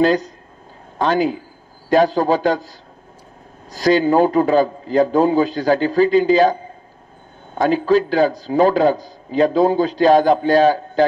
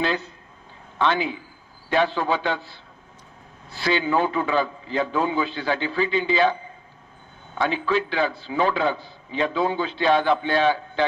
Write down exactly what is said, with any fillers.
आणि त्यासोबतच से no to drug या दोन गोष्टीसाठी फिट इंडिया आणि क्विट ड्रग्स नो ड्रग्स या दोन गोष्टी आज आपल्या